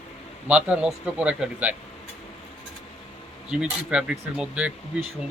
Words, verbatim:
মাথা নষ্ট করা একটা ডিজাইন। জিমিচি ফ্যাব্রিক্সের মধ্যে খুবই সুন্দর